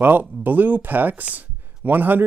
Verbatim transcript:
Well, blue P E X, one hundred